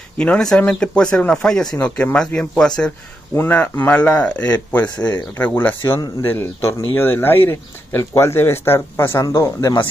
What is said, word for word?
Y no necesariamente puede ser una falla, sino que más bien puede ser una mala eh, pues eh, regulación del tornillo del aire, el cual debe estar pasando demasiado